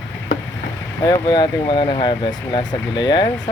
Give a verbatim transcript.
Ayan po yung ating mga na-harvest mula sa gulayan.